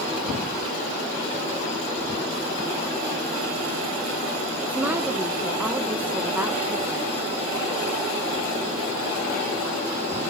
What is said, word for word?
Smile to be for all of this for about